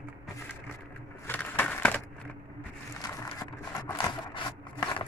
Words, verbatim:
(no speech)